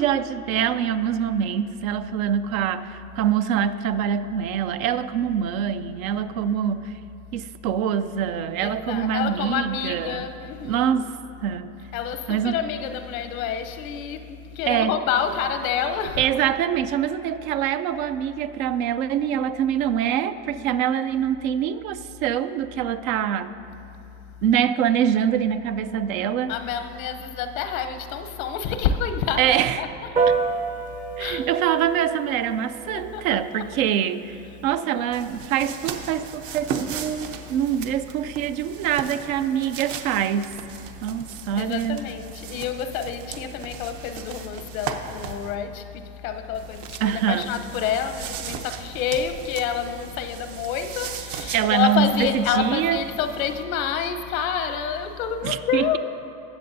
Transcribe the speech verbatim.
episódio dela em alguns momentos, ela falando com a, com a moça lá que trabalha com ela, ela como mãe, ela como esposa, ela como uma ela amiga. Como amiga. Nossa. Ela é super mesmo... amiga da mulher do Ashley, querendo é. roubar o cara dela. Exatamente. Ao mesmo tempo que ela é uma boa amiga pra Melanie, ela também não é, porque a Melanie não tem nem noção do que ela tá... né, planejando ali na cabeça dela. A Melanie às vezes dá até raiva de tão sonsa que cuidar. É. Eu falava, meu, essa mulher é uma santa, porque, nossa, ela faz tudo, faz tudo, faz tudo, não, não desconfia de nada que a amiga faz. Nossa, exatamente. E eu gostava, e tinha também aquela coisa do romance dela com o Red, que ficava aquela coisa de ele apaixonado por ela, mas também saco cheio, porque ela não saía da moita. Ela, ela, não fazia, ela fazia ele sofrer demais, cara. Eu ficava, meu Deus.